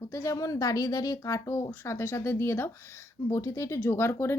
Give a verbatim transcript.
ওতে যেমন দাঁড়িয়ে দাঁড়িয়ে কাটো, সাথে সাথে দিয়ে দাও, বটিতে একটু জোগাড় করে